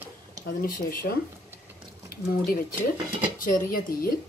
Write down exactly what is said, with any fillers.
അതിനുശേഷം മൂടി വെച്ച് ചെറിയ തീയിൽ